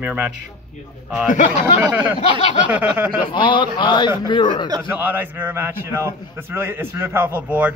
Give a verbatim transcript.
Mirror match. Uh, the odd eyes mirror. The odd eyes mirror match. You know, it's really it's really powerful board.